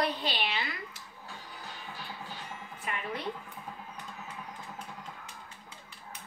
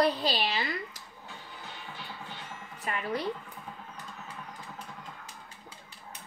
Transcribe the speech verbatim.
him, sadly.